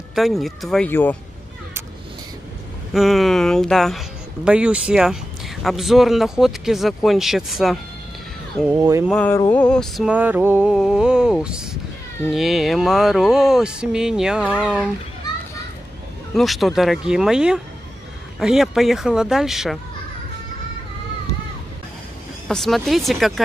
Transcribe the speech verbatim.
это не твое. М-м, да, боюсь я, обзор находки закончится. Ой, мороз, мороз, не морозь меня. Ну что, дорогие мои, а я поехала дальше. Посмотрите, какая